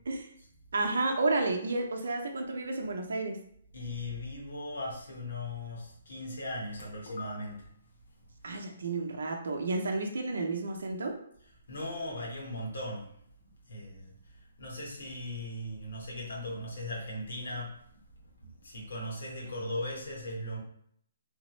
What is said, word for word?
Ajá, órale. Y, o sea, ¿hace cuánto vives en Buenos Aires? Y vivo hace unos quince años aproximadamente. Ah, ya tiene un rato. ¿Y en San Luis tienen el mismo acento? No, varía un montón. Eh, no sé si, no sé qué tanto conoces de Argentina. Si conoces de cordobeses es lo